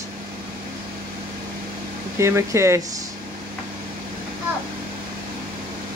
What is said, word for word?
Give him a kiss. Oh.